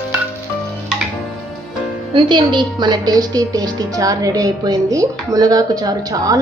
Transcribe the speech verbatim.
అంతే అండి, మన టేస్టీ టేస్టీ చారు రెడీ అయిపోయింది. మునగాకు చారు చాలా